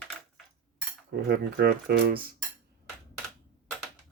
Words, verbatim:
Go ahead and grab those.